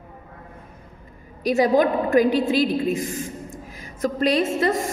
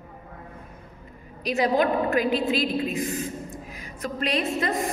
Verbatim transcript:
is about twenty-three degrees. So place this